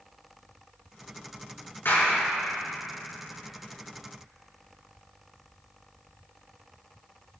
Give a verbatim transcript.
(no speech)